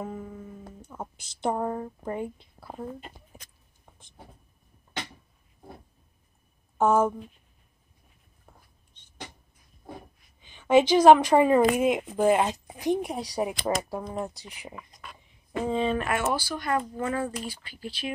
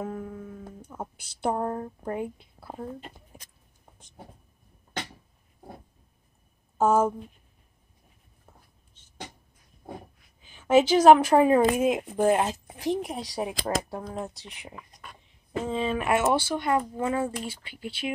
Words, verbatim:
Um, Upstart break card. Um, I just I'm trying to read it, but I think I said it correct. I'm not too sure. And I also have one of these Pikachu.